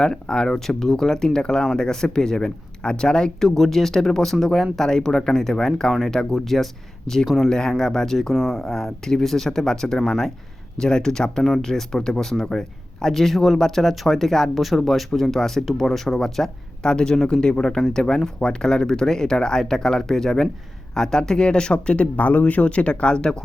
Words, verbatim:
আর হচ্ছে blue colour, তিনটা colour আমাদের কাছে পেয়ে যাবেন। আর যারা একটু গর্জিয়াস টাইপের পছন্দ করেন তারা এই প্রোডাক্টটা নিতে পারেন, কারণ এটা গর্জিয়াস যে কোনো লেহেঙ্গা বা যে কোনো থ্রি পিসের সাথে বাচ্চাদের মানায়, যারা একটু জাপটানো ড্রেস পরতে পছন্দ করে। আর যে সকল বাচ্চারা ছয় থেকে আট বছর বয়স পর্যন্ত আছে, একটু বড় সড়ো বাচ্চা, তাদের জন্য কিন্তু এই প্রোডাক্টটা নিতে পারেন হোয়াইট কালারের ভিতরে। এটার আরেকটা কালার পেয়ে যাবেন। আর তার থেকে এটা সবচেয়ে ভালো বিষয় হচ্ছে এটা কাজটা